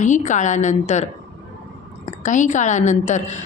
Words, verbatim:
काही काळानंतर काही काळानंतर